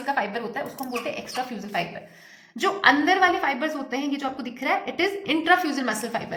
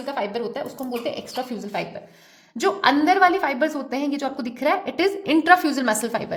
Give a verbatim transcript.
का फाइबर होता है उसको हम बोलते हैं एक्स्ट्रा फ्यूजल फाइबर। जो अंदर वाले फाइबर्स होते हैं, ये जो आपको दिख रहा है, it is intrafusal muscle fibre.